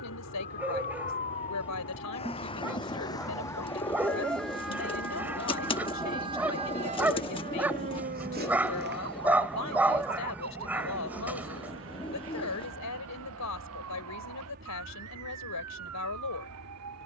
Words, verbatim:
into sacred writings, where by the time of King Eostor had been appointed Emperess, they did not want him changed by any authority of man, until the third month was divinely established in the law of Moses. The third is added in the gospel by reason of the passion and resurrection of our Lord.